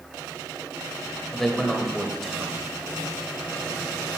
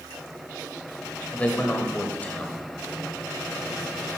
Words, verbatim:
They went on board the town.